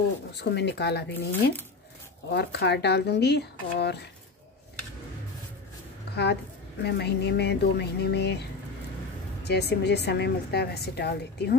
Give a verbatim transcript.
उसको मैं निकाला भी नहीं है। और खाद डाल दूंगी, और खाद मैं महीने में दो महीने में जैसे मुझे समय मिलता है वैसे डाल देती हूँ।